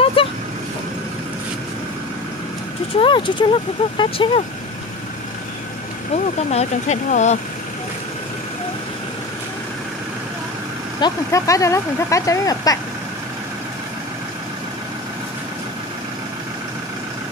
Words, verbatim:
Aja. Chú chú, chú chú lắc cái cá chết không? Ủa, con mở trong sạch hờ. Lắc con thác cá ra, lắc con thác cá cho nó là bạn.